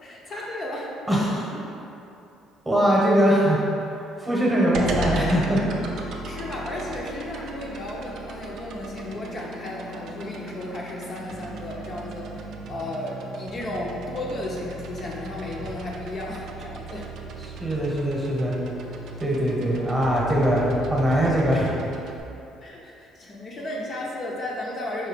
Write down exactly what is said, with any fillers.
猜对了。哇，这个肤质上有人才。是吧？而且实际上，如果你要问它那个功能性，如果展开的话，我会跟你说它是三个三个这样子，呃，以这种多个的形式出现，然后每一个还不一样，这样子。是的，是的，是的，对对对，啊，这个好难呀、这个。